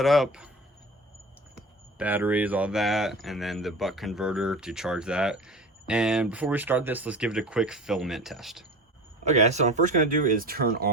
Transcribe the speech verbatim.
up, batteries, all that, and then the buck converter to charge that. And before we start this, let's give it a quick filament test. Okay, so what I'm first going to do is turn on